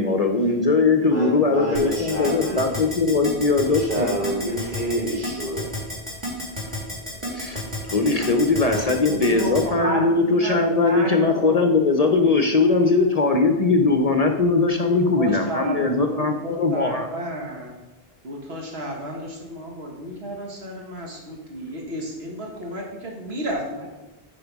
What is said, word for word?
어려워. Enjoy to Guru allocation doesn't start with what you are doing. تو ریخته بودی وسط یه بهزاد فهمیده بود تو شهروندی که من خودم به بهزاد رو گوشته بودم زیر تاریت دیگه دوگانتون رو داشتم میکوبیدم هم بهزاد هم خود رو واقعا دو تا شهروند داشتیم ما هم بازی میکردن سر مسعود دیگه. یه اس ام باید کمک میکرد میرفت